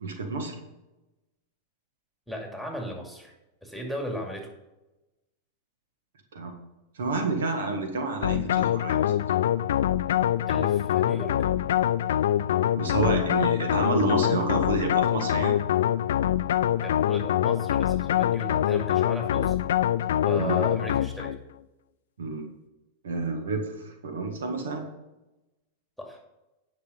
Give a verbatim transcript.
مش كانت مصر؟ لا، اتعمل لمصر، بس ايه الدولة اللي عملته؟ التعاون. ثانية واحد، بنتكلم بنتكلم على ايفل. ألف في نيويورك. بس هو يعني اتعمل لمصر، هو كان المفروض يبقى في مصر يعني. كان المفروض يبقى في مصر، بس السوفيت يونين عندنا ما كانش معانا فلوس، فأمريكا اشتريته. مم. آه، بيت فرنسا مثلا. صح.